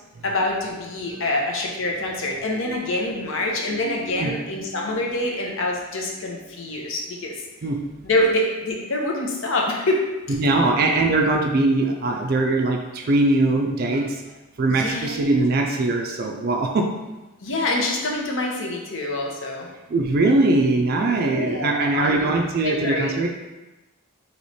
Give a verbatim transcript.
about to be a, a Shakira concert, and then again in March, and then again in some other date, and I was just confused because they they, they, they wouldn't stop. No, and, and there are going to be uh, there are like three new dates for Mexico City in the next year. So wow, Yeah, and she's coming to my city too, also. really nice. Are- And are you going to, in to the Berlin. concert?